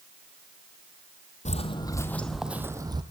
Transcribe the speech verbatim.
(no speech)